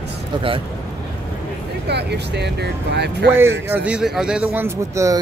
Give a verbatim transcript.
Okay. They've got your standard vibe tracker. Wait, are these are they the ones with the